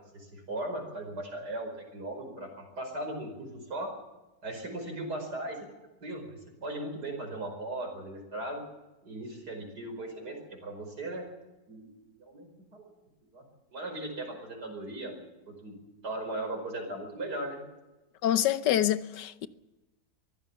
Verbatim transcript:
Você se forma, faz o bacharel, o tecnólogo para passar no concurso só, aí você conseguiu passar, aí você está tranquilo, você pode muito bem fazer uma pós, fazer mestrado, e nisso você adquire o conhecimento que é para você, né? E realmente você fala, maravilha que é para aposentadoria, quanto maior para aposentar, muito melhor, né? Com certeza. E